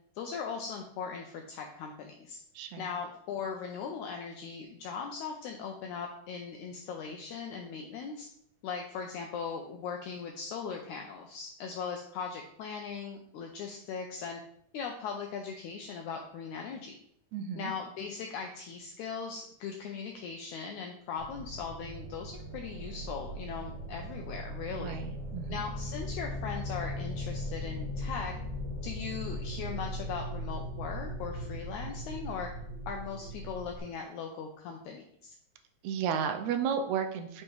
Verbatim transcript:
Those are also important for tech companies. Sure. Now, for renewable energy, jobs often open up in installation and maintenance, like, for example, working with solar panels, as well as project planning, logistics, and you know, public education about green energy. Hmm. Now, basic I T skills, good communication, and problem solving, those are pretty useful, you know, everywhere, really. Right. Hmm. Now, since your friends are interested in tech, do you hear much about remote work or freelancing, or are most people looking at local companies? Yeah, remote work and